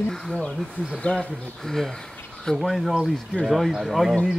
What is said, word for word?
No, this is the back of it. Yeah. So why is all these gears? Yeah, all you, all you need